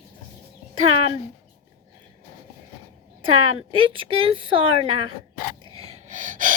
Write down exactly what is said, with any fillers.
Tam tam üç gün sonra